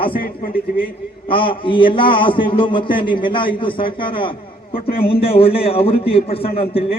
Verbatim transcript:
ಆಸೆ ಇಟ್ಕೊಂಡಿದ್ವಿ. ಆ ಈ ಎಲ್ಲಾ ಆಸೆಗಳು ಮತ್ತೆ ನಿಮ್ಮೆಲ್ಲ ಇದು ಸಹಕಾರ ಕೊಟ್ರೆ ಮುಂದೆ ಒಳ್ಳೆ ಅಭಿವೃದ್ಧಿ ಪಡಿಸೋಣ ಅಂತೇಳಿ